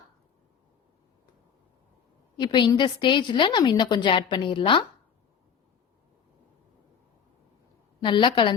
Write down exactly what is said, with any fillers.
இப்போ இந்த ஸ்டேஜ்ல நம்ம இன்னும் கொஞ்சம் ஆட் பண்ணிடலாம். நல்லா கலந்து